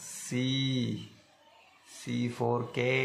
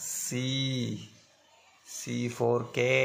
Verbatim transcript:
C. C for cat.